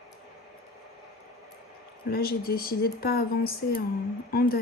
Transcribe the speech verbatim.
Là, j'ai décidé de ne pas avancer en, en